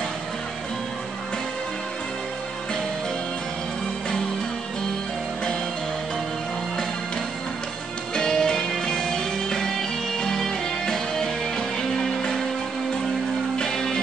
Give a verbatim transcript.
(no speech)